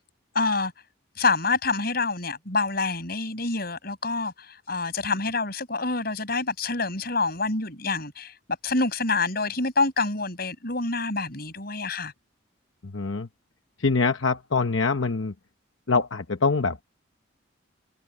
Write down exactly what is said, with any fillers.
เอ่อสามารถทำให้เราเนี่ยเบาแรงได้ได้เยอะแล้วก็เอ่อจะทำให้เรารู้สึกว่าเออเราจะได้แบบเฉลิมฉลองวันหยุดอย่างแบบสนุกสนานโดยที่ไม่ต้องกังวลไปล่วงหน้าแบบนี้ด้วยอะค่ะอือฮึทีเนี้ยครับตอนเนี้ยมันเราอาจจะต้องแบบ